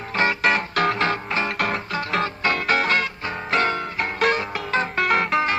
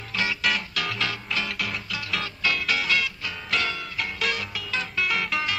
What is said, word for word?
(no speech)